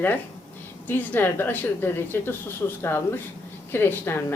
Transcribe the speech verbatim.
Dizlerde aşırı derecede susuz kalmış kireçlenme.